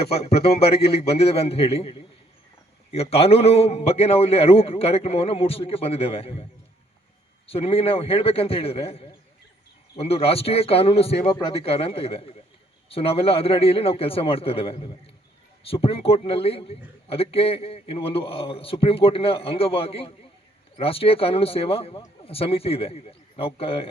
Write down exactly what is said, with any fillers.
ಪ್ರಥಮ ಬಾರಿಗೆ ಇಲ್ಲಿಗೆ ಬಂದಿದ್ದೇವೆ ಅಂತ ಹೇಳಿ. ಈಗ ಕಾನೂನು ಬಗ್ಗೆ ನಾವು ಇಲ್ಲಿ ಅರಿವು ಕಾರ್ಯಕ್ರಮವನ್ನು ಮೂಡಿಸಲಿಕ್ಕೆ ಬಂದಿದ್ದೇವೆ. ಸೊ ನಿಮಗೆ ನಾವು ಹೇಳ್ಬೇಕಂತ ಹೇಳಿದ್ರೆ, ಒಂದು ರಾಷ್ಟ್ರೀಯ ಕಾನೂನು ಸೇವಾ ಪ್ರಾಧಿಕಾರ ಅಂತ ಇದೆ. ಸೊ ನಾವೆಲ್ಲ ಅದರ ಅಡಿಯಲ್ಲಿ ನಾವು ಕೆಲಸ ಮಾಡ್ತಾ ಇದ್ದೇವೆ. ಸುಪ್ರೀಂ ಕೋರ್ಟ್ನಲ್ಲಿ ಅದಕ್ಕೆ ಇನ್ನು ಒಂದು ಸುಪ್ರೀಂ ಕೋರ್ಟಿನ ಅಂಗವಾಗಿ ರಾಷ್ಟ್ರೀಯ ಕಾನೂನು ಸೇವಾ ಸಮಿತಿ ಇದೆ. ನಾವು